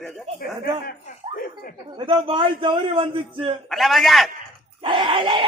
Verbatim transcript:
ஏதோ வாய் தவறி வந்துச்சு.